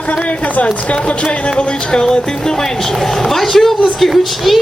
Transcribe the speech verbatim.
Харе казаць, как хоча і невеличка, але тим не менш. Ваші обласки гучні.